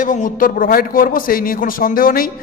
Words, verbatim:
এবং উত্তর প্রোভাইড করব, সেই নিয়ে কোনো সন্দেহ নেই।